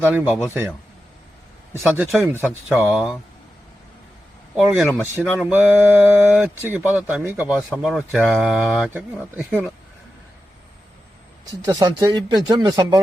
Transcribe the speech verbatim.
달님 봐보세요. 산채초입니다. 산채초. 올게는 뭐 신화는 멋지게 받았다니까 봐. 삼만원 쫙쫙 끊었다. 이거는 진짜 산채 잎변 전면 삼만원